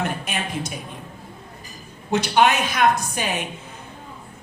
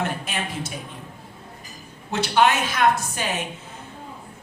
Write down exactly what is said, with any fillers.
I'm going to amputate you. Which I have to say,